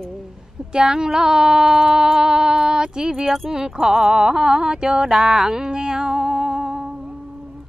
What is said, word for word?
Chẳng lo chỉ việc khó cho đảng nghèo,